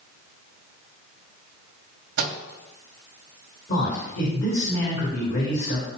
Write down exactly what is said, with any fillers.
Thought, if this man could be raised up